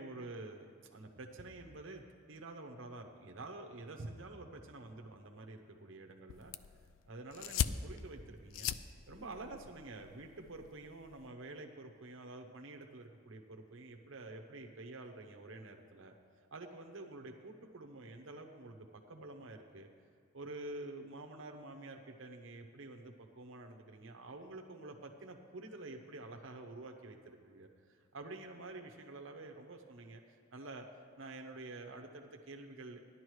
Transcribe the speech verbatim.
ஒரு அந்த பிரச்சனை என்பது தீராத ஒன்றாக தான் இருக்கும். ஏதாவது எதை செஞ்சாலும் ஒரு பிரச்சனை வந்துடும் அந்த மாதிரி இருக்கக்கூடிய இடங்கள்ல. அதனால நீங்கள் புரிந்து வைத்திருக்கீங்க. ரொம்ப அழகாக சொன்னீங்க. வீட்டு பொறுப்பையும் நம்ம வேலை பொறுப்பையும், அதாவது பணியிடத்தில் இருக்கக்கூடிய பொறுப்பையும் எப்படி எப்படி கையாளுறீங்க ஒரே நேரத்தில். அதுக்கு வந்து உங்களுடைய கூட்டு குடும்பம் எந்த அளவுக்கு உங்களுக்கு பக்கபலமாக இருக்குது. ஒரு மாமனார் மாமியார் கிட்ட நீங்கள் எப்படி வந்து பக்குவமாக நடந்துக்கிறீங்க, அவங்களுக்கு உங்களை பற்றின புரிதலை எப்படி அழகாக உருவாக்கி வைத்திருக்கீங்க அப்படிங்கிற மாதிரி விஷயங்கள் எல்லாமே ரொம்ப சொன்னீங்க. நல்ல நான் என்னுடைய அடுத்தடுத்த கேள்விகள்